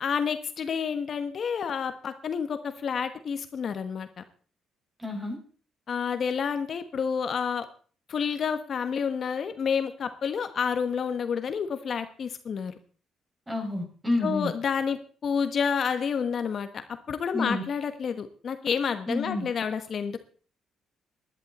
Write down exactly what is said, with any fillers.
ఆ next day ఏంటంటే ఆహ్, పక్కన ఇంకొక ఫ్లాట్ తీసుకున్నారనమాట. ఆహా! ఆహ్, అదెలా అంటే ఇప్పుడు ఆహ్, ఫుల్‌గా ఫ్యామిలీ ఉన్నది. మేము కపుల్ ఆ రూమ్‌లో ఉండకూడదని ఇంకో ఫ్లాట్ తీసుకున్నారు. ఓహో! హ్మ్. సో, హ్మ్. దాని పూజ అది ఉందనమాట. అప్పుడు కూడా హ్మ్. మాట్లాడట్లేదు. నాకేం అర్థం హుహు. కావట్లేదు ఆవిడసలెందుకు